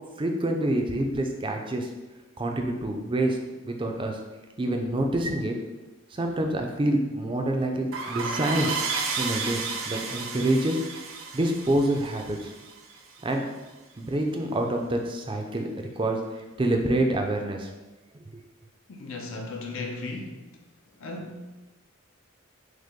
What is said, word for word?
Frequently replaced gadgets contribute to waste without us even noticing it. Sometimes I feel modern life is designed in a way that encourages disposal habits, and breaking out of that cycle requires deliberate awareness. Yes, I totally agree. And